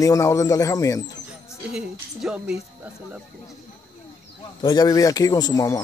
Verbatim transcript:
¿Tenía una orden de alejamiento? Sí, yo misma se la puse. Entonces ella vivía aquí con su mamá.